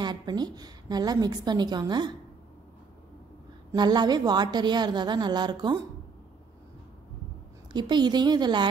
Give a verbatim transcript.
Add பண்ணி நல்லா mix பண்ணிக்கோங்க. நல்லாவே வாட்டரியாக இருந்தால் தான் நல்லாயிருக்கும். இப்போ இதையும் இதில்